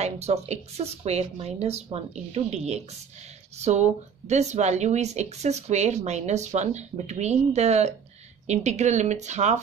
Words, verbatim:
times of x square minus one into dx. So this value is x square minus one. Between the integral limits half